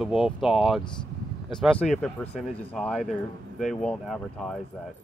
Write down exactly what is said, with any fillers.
The wolf dogs, especially if the percentage is high, they they won't advertise that